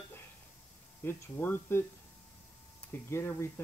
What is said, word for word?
It's worth it to get everything.